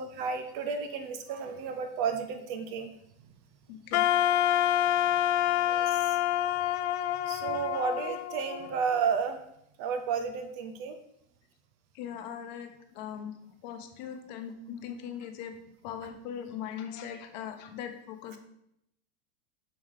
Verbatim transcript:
Hi, today we can discuss something about positive thinking. Okay. Yes. So, what do you think uh, about positive thinking? Yeah, all right. Um, positive th- thinking is a powerful mindset uh, that focuses